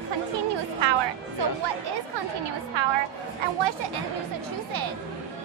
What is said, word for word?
continuous power. So what is continuous power and why should end user choose it?